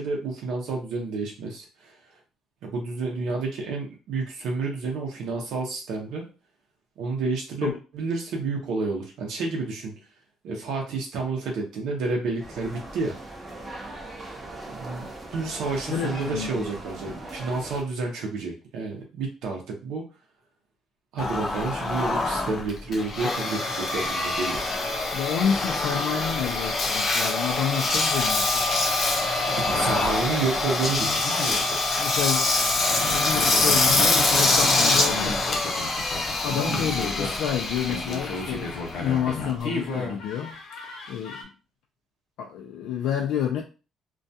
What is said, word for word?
de bu finansal düzenin değişmesi. Ya bu düzen, dünyadaki en büyük sömürü düzeni o finansal sistemdi. Onu değiştirilebilirse büyük olay olur. Yani şey gibi düşün. E, Fatih İstanbul'u fethettiğinde derebeylikler bitti ya. Bu savaşın sonunda da şey olacak bence. Finansal düzen çökecek. Yani bitti artık bu. Hadi bakalım şimdi yeni bir sistem getiriyoruz diye kabul edecek. Ya onun için sermayenin ne yapacak? Yani adamın çok büyük. Sermayenin yok olduğunu düşünüyor. Mesela adam şey diyor, İsrail diyor mesela inovasyon hafızaya gidiyor. E, verdiği örnek